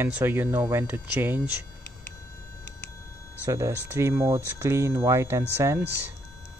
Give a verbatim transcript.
and so you know when to change. So there's three modes: clean, white and sense.